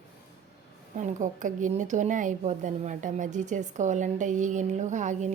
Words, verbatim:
మనకు ఒక్క గిన్నెతోనే అయిపోద్ది అనమాట. మజ్జిగ చేసుకోవాలంటే ఈ గిన్నెలు ఆ గిన్నెలు